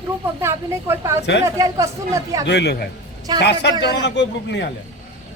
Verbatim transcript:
Proof અમને આપ્યું નહીં, કોઈ પાવતી નથી, કશું નથી આપ્યું. જોઈ લો સાહેબ, છાસઠ જણાના કોઈ પ્રૂફ નહીં આલ્યા.